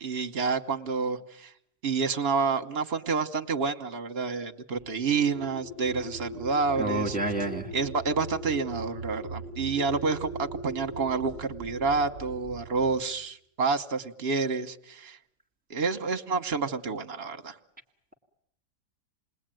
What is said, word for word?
y ya cuando y es una una fuente bastante buena, la verdad, de de proteínas, de grasas Oh, saludables, ya, ya, ya. es ba es bastante llenador, la verdad. Y ya lo puedes com acompañar con algún carbohidrato, arroz, pasta, si quieres. Es es una opción bastante buena, la verdad.